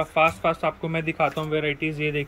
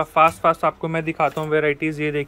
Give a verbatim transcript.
Fast fast आपको मैं दिखाता हूँ वेराइटीज़। ये देखिए